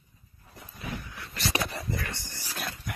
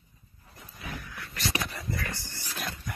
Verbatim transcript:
Step in, there's the step.